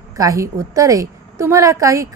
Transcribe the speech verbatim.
काही उत्तरे तुम्हाला काही